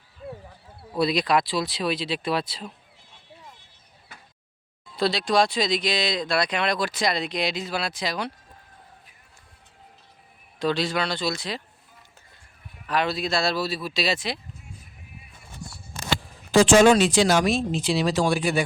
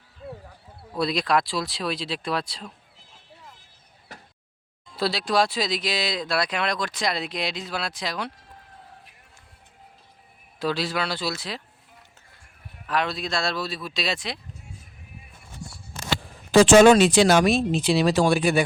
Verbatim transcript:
ওদিকে কাজ চলছে, ওই যে দেখতে পাচ্ছ। তো দেখতে পাচ্ছ এদিকে দাদা ক্যামেরা করছে আর এদিকে রিলস বানাচ্ছে এখন। তো রিলস বানানো চলছে আর ওদিকে দাদার বৌদি ঘুরতে গেছে। তো চলো নিচে নামি, নিচে নেমে তোমাদেরকে দেখ